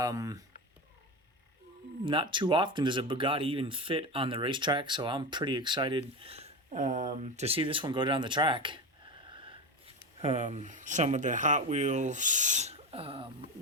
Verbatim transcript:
Um, not too often does a Bugatti even fit on the racetrack, so I'm pretty excited um, to see this one go down the track. Um, some of the Hot Wheels um,